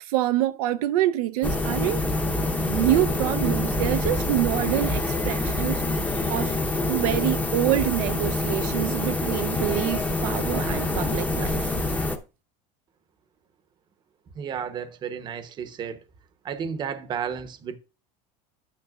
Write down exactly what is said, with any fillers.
For more Ottoman regions aren't new problems, they are just modern expressions of very old negotiations between belief, power, and public life. Yeah, that's very nicely said. I think that balance bet-